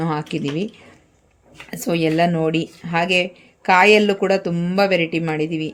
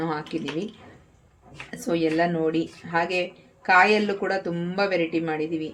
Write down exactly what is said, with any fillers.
ಹಾಕಿದ್ದೀವಿ. ಸೊ ಎಲ್ಲ ನೋಡಿ. ಹಾಗೆ ಕಾಯಲ್ಲೂ ಕೂಡ ತುಂಬ ವೆರೈಟಿ ಮಾಡಿದ್ದೀವಿ.